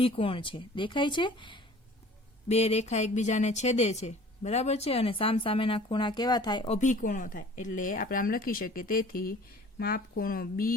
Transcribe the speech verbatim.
કોણ છે, દેખાય છે? બે રેખા એકબીજાને છેદે છે, બરાબર છે, અને સામસામેના ખૂણા કેવા થાય? અભિકોણો થાય. એટલે આપણે આમ લખી શકીએ, તેથી માપકોણો બી